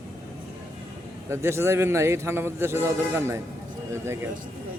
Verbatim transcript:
তা দেশে যাইবেন না, এই ঠান্ডার মধ্যে দেশে যাওয়ার দরকার নাই। দেখেন